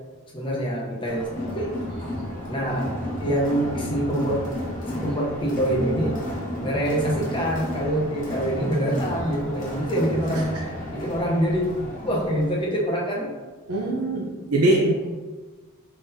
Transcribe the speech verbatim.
sebenarnya kita ini. Nah, yang si pembuat si pembuat video ini merealisasikan kalau kalau ini beneran gitu. Itu yang bikin orang bikin orang jadi wah gitu dikit orang kan. Hmm. Jadi